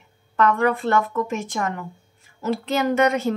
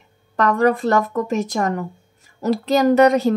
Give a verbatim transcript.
Power of love को पहचानो। उनके अंदर